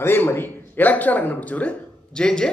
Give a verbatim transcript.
அதே மாதிரி எலக்ட்ரானை கண்டுபிடிச்சவர் ஜே ஜே